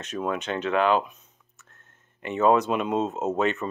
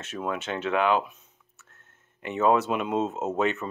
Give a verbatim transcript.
Actually want to change it out. And you always want to move away from